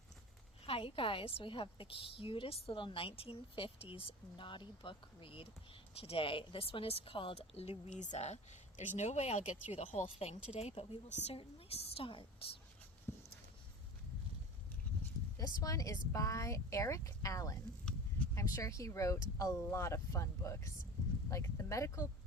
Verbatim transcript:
Hi you guys, we have the cutest little nineteen fifties naughty book read today. This one is called Louisa. There's no way I'll get through the whole thing today, but we will certainly start. This one is by Eric Allen. I'm sure he wrote a lot of fun books, like The Medical